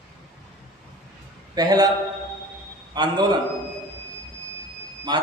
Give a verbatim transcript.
पहला आंदोलन